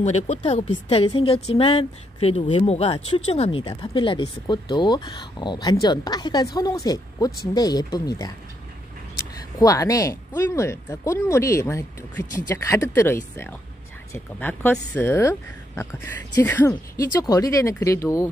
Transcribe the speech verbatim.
동물의 꽃하고 비슷하게 생겼지만 그래도 외모가 출중합니다. 파필라리스 꽃도 어, 완전 빨간 선홍색 꽃인데 예쁩니다. 그 안에 꿀물, 그러니까 꽃물이 그 진짜 가득 들어 있어요. 자, 제 거 마커스. 마커. 지금 이쪽 거리대는 그래도